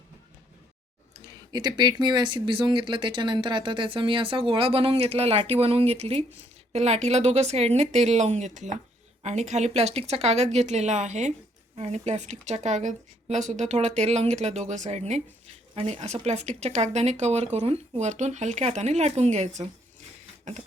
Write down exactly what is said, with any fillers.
इथे पीठ मी व्यवस्थित भिजवून घेतलं. त्याच्यानंतर आता त्याचा मी असा गोळा बनवून घेतला, लाटी बनवून घेतली. त्या लाटीला दोघं साईडने तेल लावून घेतलं आणि खाली प्लॅस्टिकचा कागद घेतलेला आहे आणि प्लॅस्टिकच्या कागदला सुद्धा थोडा तेल लावून घेतलं दोघं साईडने आणि असं प्लॅस्टिकच्या कागदाने कवर करून वरतून हलक्या हाताने लाटून घ्यायचं. आता